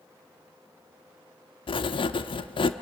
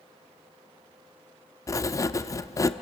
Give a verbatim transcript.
(no speech)